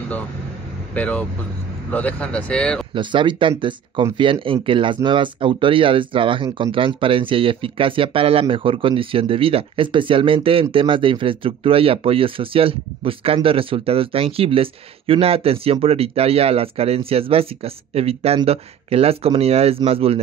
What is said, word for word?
pero pues lo dejan de hacer. Los habitantes confían en que las nuevas autoridades trabajen con transparencia y eficacia para la mejor condición de vida, especialmente en temas de infraestructura y apoyo social, buscando resultados tangibles y una atención prioritaria a las carencias básicas, evitando que las comunidades más vulnerables